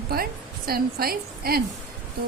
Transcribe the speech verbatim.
Point seven five N. तो